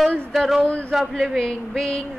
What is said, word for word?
The rules of living beings